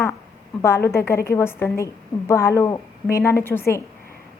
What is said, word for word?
బాలు దగ్గరికి వస్తుంది. బాలు మీనాని చూసి